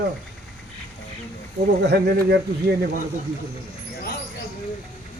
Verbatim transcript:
ਉਹ ਕਹਿੰਦੇ ਨੇ ਯਾਰ ਤੁਸੀਂ ਇੰਨੇ ਫੰਡ ਤੋਂ ਕੀ ਕਰੋਗੇ।